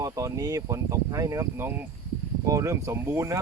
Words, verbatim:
ตอนนี้ฝนตกให้นะครับน้องก็เริ่มสมบูรณ์นะ